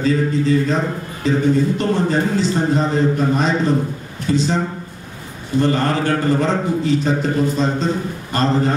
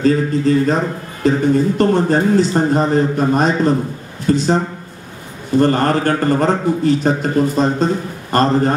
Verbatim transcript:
దేవకి దేవి గారు ఈ ఎంతో మంది అన్ని సంఘాల యొక్క నాయకులను పిలిచాం. ఇవాళ ఆరు గంటల వరకు ఈ చర్చ కొనసాగుతుంది. ఆరు